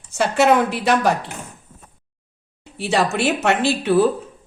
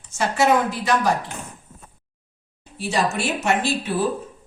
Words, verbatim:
சர்க்கரை ஒண்டி தான் பாக்கி. இது அப்படியே பண்ணிட்டு